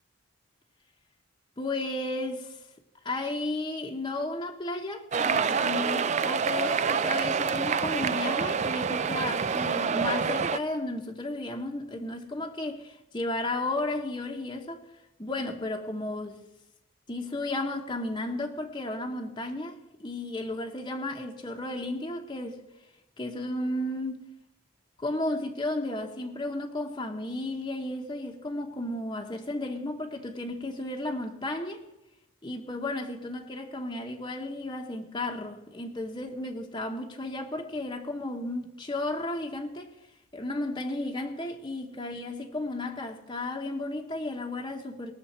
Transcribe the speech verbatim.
Pues hay, no una playa, sino otro, otra vez otro tipo de nieve que queda eh, más cerca de donde nosotros vivíamos. eh, No es como que llevara horas y horas y eso. Bueno, pero como sí subíamos caminando porque era una montaña y el lugar se llama El Chorro del Indio, que es, que es un, como un sitio donde va siempre uno con familia y eso, y es como, como hacer senderismo porque tú tienes que subir la montaña y pues bueno, si tú no quieres caminar igual ibas en carro. Entonces me gustaba mucho allá porque era como un chorro gigante, era una montaña gigante y caía así como una cascada bien bonita y el agua era súper